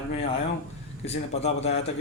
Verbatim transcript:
मैं आया हूँ, किसी ने पता बताया था कि